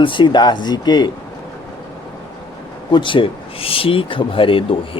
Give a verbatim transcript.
तुलसीदास जी के कुछ शीख भरे दोहे।